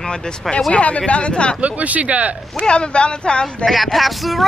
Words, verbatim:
At this point, and we having Valentine's. Look what she got. We having Valentine's Day. I got Pabst Blue